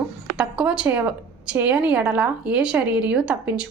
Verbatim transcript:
తక్కువ చేయ చేయని ఎడల ఏ శరీరియు తప్పించు